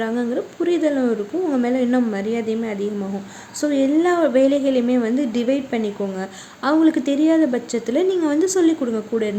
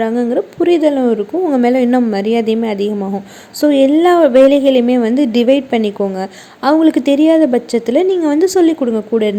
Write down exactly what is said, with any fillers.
ங்கிற புரிதலும் இருக்கும், உங்கள் மேலே இன்னும் மரியாதையுமே அதிகமாகும். ஸோ எல்லா வேலைகளையுமே வந்து டிவைட் பண்ணிக்கோங்க. அவங்களுக்கு தெரியாத பட்சத்தில் நீங்கள் வந்து சொல்லிக் கொடுங்க கூட.